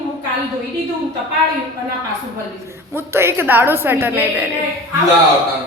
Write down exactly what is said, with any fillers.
કાલ ધોઈ દીધું તપાડ્યું અને પાછું ભરી દીધું. હું તો એક દાડો સ્વેટર નહીં પહેર્યું.